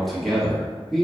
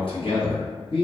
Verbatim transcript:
together.